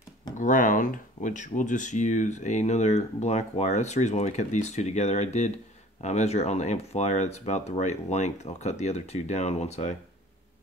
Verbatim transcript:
ground, which we'll just use another black wire. That's the reason why we kept these two together. I did uh, measure it on the amplifier. It's about the right length. I'll cut the other two down once I